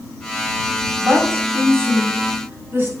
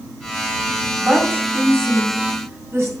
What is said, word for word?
But in C, the